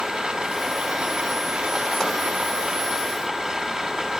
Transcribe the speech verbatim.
(no speech)